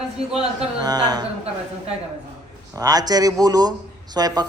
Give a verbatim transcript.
गोळा करायचा, काय करायचं? आचारी बोलू स्वयंपाक